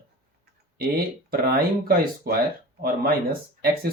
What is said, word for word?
ए prime का square और minus x